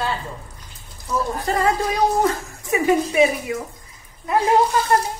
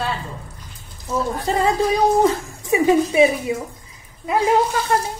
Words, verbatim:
Sarado. Oo, sarado yung sementeryo. Naloka ka na.